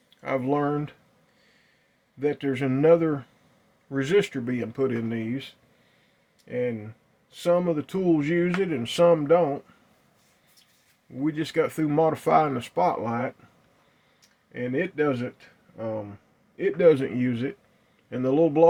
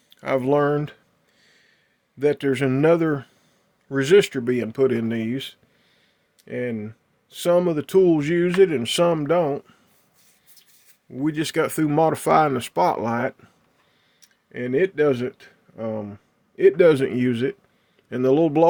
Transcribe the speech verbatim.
I've learned that there's another resistor being put in these, and some of the tools use it and some don't. We just got through modifying the Spotlight, and it doesn't um, it doesn't use it, and the little blow